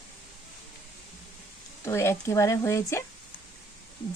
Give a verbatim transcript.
তো একেবারে হয়েছে।